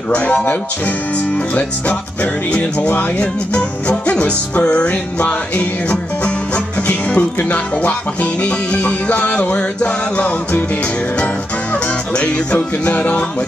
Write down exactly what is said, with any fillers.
Right, no chance. Let's talk dirty in Hawaiian and whisper in my ear. Kipukanaka-wapahinis are the words I long to hear. Lay your coconut on my